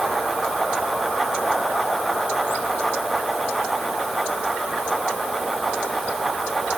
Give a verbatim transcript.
(no speech)